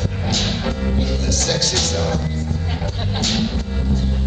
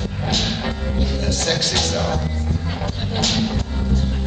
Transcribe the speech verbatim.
The sexy side.